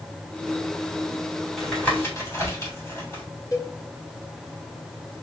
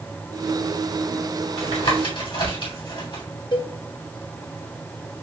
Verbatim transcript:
(no speech)